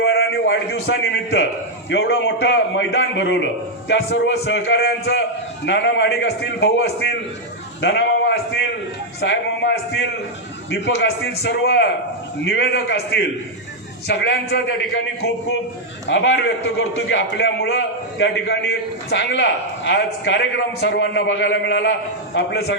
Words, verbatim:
वाढदिवसानिमित्त एवढं मोठं मैदान भरवलं, त्या सर्व सहकार्यांचं, नाना माडिक असतील, भाऊ असतील, धनामामा असतील, साहेब मामा असतील, दीपक असतील, सर्व निवेदक असतील, सगळ्यांचा त्या ठिकाणी खूप खूप आभार व्यक्त करतो की आपल्यामुळं त्या ठिकाणी एक चांगला आज कार्यक्रम सर्वांना बघायला मिळाला. आपलं